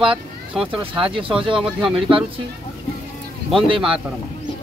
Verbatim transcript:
समस्त साहाय्य सहयोग मिल पारुछि। वंदे मातरम।